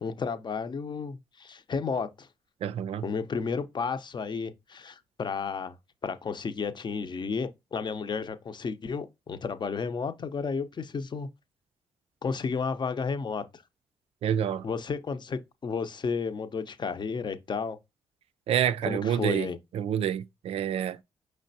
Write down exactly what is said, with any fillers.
um trabalho remoto. O Aham. meu primeiro passo aí para para conseguir atingir, a minha mulher já conseguiu um trabalho remoto, agora eu preciso conseguir uma vaga remota. Legal. Você, quando você, você mudou de carreira e tal, É, cara, como eu que foi mudei. aí? Eu mudei. É,